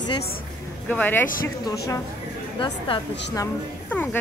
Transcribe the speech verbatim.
Здесь говорящих тоже достаточно. Это магазин.